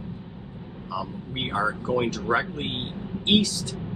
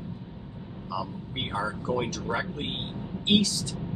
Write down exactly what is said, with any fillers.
Um, we are going directly east